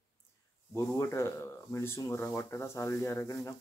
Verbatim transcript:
බොරුවට මිනිසුන් රවට්ටලා සල්ලි අරගෙන නිකන්